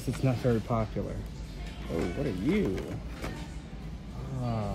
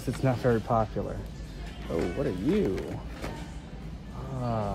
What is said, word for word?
It's not very popular. Oh, what are you? Uh,